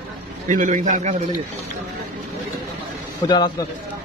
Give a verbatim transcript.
Ini dulu insan kan dulu aja. Udah langsung.